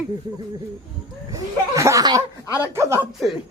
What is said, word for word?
আরেকটা যাচ্ছে